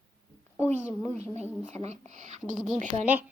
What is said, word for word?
Uyuyayım uyumayayım hemen. Hadi gideyim şöyle.